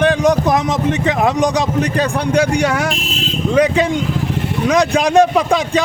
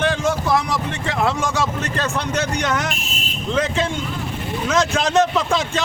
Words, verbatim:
लोग को हम हम लोग एप्लीकेशन दे दिए हैं, लेकिन न जाने पता क्या